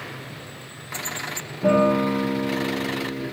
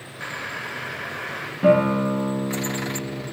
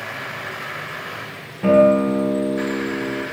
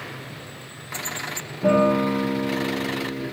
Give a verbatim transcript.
(no speech)